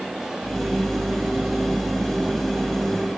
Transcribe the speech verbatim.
(no speech)